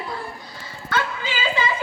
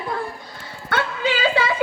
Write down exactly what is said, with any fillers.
अपने